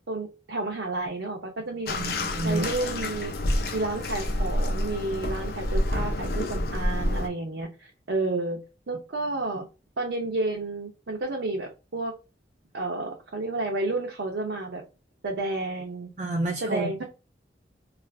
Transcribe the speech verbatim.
โซนแถวมหาลัยนึกออกปะก็จะมีแบบเดินเล่นมีมีร้านขายของมีร้านขายเสื้อผ้าขายเครื่องสำอางอะไรอย่างเงี้ยเออแล้วก็ตอนเย็นๆมันก็จะมีแบบพวกเออเขาเรียกว่าอะไรวัยรุ่นเขาจะมาแบบแสดงอ่ามาโชว์แสดง